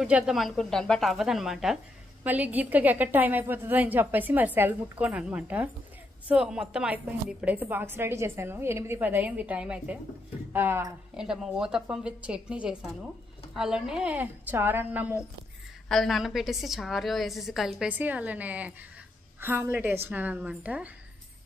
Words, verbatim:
చేద్దాం అనుకుంటాను, బట్ అవ్వదనమాట. మళ్ళీ గీతకి ఎక్కడ టైం అయిపోతుందో అని చెప్పేసి మరి సెల్ ముట్టుకోను అనమాట. సో మొత్తం అయిపోయింది. ఇప్పుడైతే బాక్స్ రెడీ చేశాను. ఎనిమిది పది అయింది టైం అయితే. ఏంటమ్మా ఓతప్పం విత్ చట్నీ చేశాను, అలానే చారన్నము అలా నానబెట్టేసి చారు వేసేసి కలిపేసి అలానే ఆమ్లెట్ వేసినాను అనమాట.